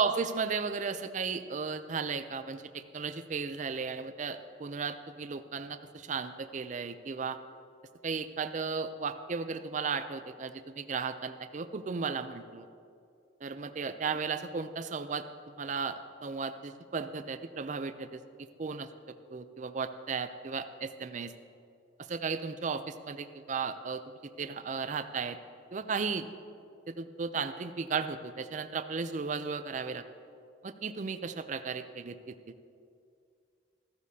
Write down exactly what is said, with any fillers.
ऑफिसमध्ये वगैरे असं काही अ, झालंय का? म्हणजे टेक्नॉलॉजी फेल झाले आणि मग त्या गोंधळात तुम्ही लोकांना कसं शांत केलंय? किंवा असं काही एखादं वाक्य वगैरे तुम्हाला आठवते का? जे तुम्ही ग्राहकांना किंवा कुटुंबाला म्हटलं. तर मग ते त्यावेळेला असा कोणता संवाद तुम्हाला संवादाची पद्धत आहे ती प्रभावी ठरते. जसं की फोन असू शकतो किंवा WhatsApp किंवा एस-एम-एस असं काही तुमच्या ऑफिसमध्ये किंवा अ, तुम्ही जिथे राह अ, राहतायत किंवा काहीही ते तो तो तांत्रिक बिघाड होतो. त्याच्यानंतर आपल्याला जुळवाजुळव करावी लागते. मग ती तुम्ही कशाप्रकारे केलीत तिथे?